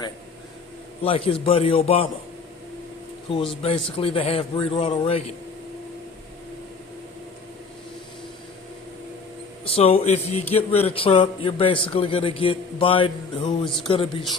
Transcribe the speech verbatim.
like his buddy Obama, who was basically the half-breed Ronald Reagan. So if you get rid of Trump, you're basically going to get Biden, who is going to be